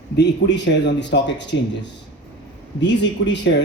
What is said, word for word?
the equity shares on the stock exchanges. These equity shares